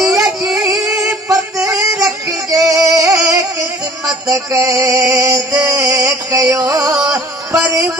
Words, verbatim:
पत रखजे किस्मत कैद कयो पर